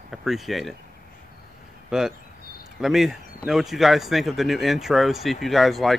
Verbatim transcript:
I appreciate it. But let me know what you guys think of the new intro. See if you guys like